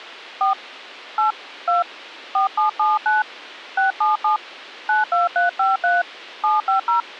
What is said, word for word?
(no speech)